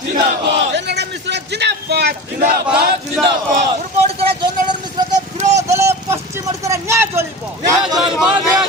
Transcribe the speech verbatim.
जिंदाबाद जनरल मिश्रा जिंदाबाद जिंदाबाद जिंदाबाद उर्बोडिसरा जनरल मिश्रा के विरोध ले पश्चिम ओडिसा न्याय जोलिबो न्याय जोलिबो